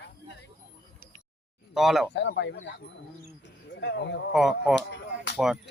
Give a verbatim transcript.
ต่อแล้วพอพอพอ